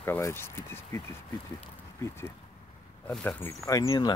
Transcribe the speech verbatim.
Николаевич, спите, спите, спите, спите. Отдохните. Ай, не надо.